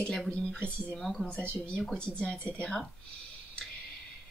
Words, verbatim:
avec la boulimie précisément, comment ça se vit au quotidien, et cetera.